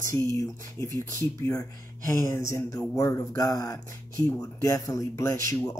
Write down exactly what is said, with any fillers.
to you. If you keep your hands in the word of God, he will definitely bless you with